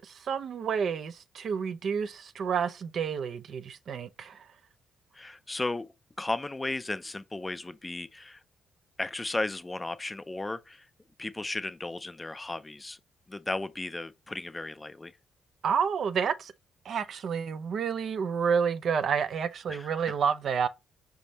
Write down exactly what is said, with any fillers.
some ways to reduce stress daily, do you think? So, common ways and simple ways would be exercise is one option, or people should indulge in their hobbies. Th- that would be the putting it very lightly. Oh, that's actually really, really good. I actually really love that.